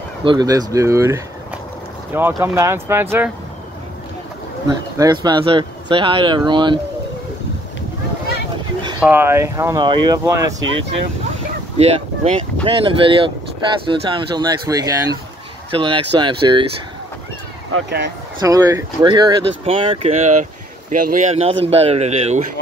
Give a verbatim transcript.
Look at this dude. You want to come down, Spencer? There's Spencer. Say hi to everyone. Hi. I don't know. Are you uploading this to YouTube? Yeah. Random video. Just passing the time until next weekend. Till the next sign-up series. Okay. So we're, we're here at this park uh, because we have nothing better to do.